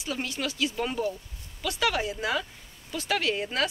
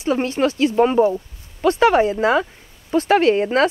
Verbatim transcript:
v místnosti s bombou. Postava jedna, postavě jedna